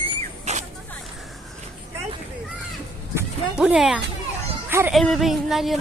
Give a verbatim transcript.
Bu ne ya? Her ebeveyinler yanı